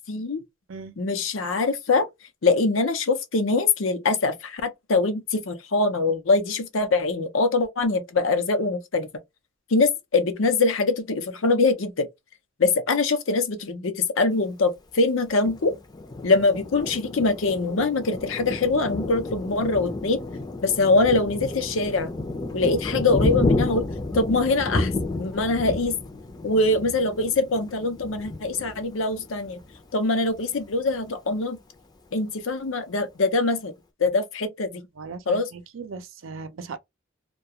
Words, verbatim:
بصي، مم. مش عارفة. لأن أنا شفت ناس للأسف، حتى وانتي فرحانة والله دي شفتها بعيني. اه طبعا هي بتبقى أرزاق ومختلفة. في ناس بتنزل حاجات وبتبقي فرحانة بيها جدا، بس أنا شفت ناس بتر- بتسألهم طب فين مكانكم لما بيكونش ليكي مكان. ومهما كانت الحاجة حلوة أنا ممكن أطلب مرة واتنين، بس هو أنا لو نزلت الشارع ولقيت حاجة قريبة منها هقول طب ما هنا أحسن، ما أنا هقيس. ومثلا لو بقيس البنطلون طب ما أنا هقيس عليه بلاوز تانية. طب ما انا لو بقيس البلوزه هطقم لها. انت فاهمه؟ ده ده ده مثلا، ده ده في حته دي. وانا خلاص. فاهماكي، بس بس